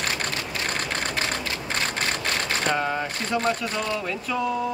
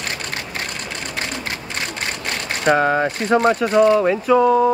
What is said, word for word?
자, 시선 맞춰서 왼쪽.